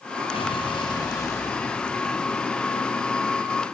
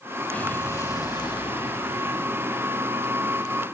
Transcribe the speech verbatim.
(no speech)